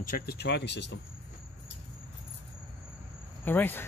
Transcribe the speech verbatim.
Check the charging system. All right,